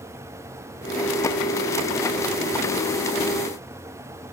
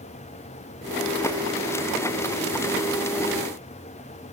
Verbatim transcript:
(no speech)